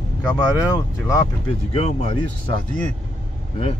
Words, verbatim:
camarão, tilápia, perdigão, marisco, sardinha, né?